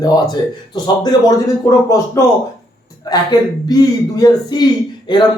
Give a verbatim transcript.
দেওয়া আছে। তো সব থেকে বড় জিনিস, কোনো প্রশ্ন একের বি দুইয়ের সি এরকম